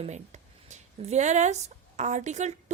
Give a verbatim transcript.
whereas Article two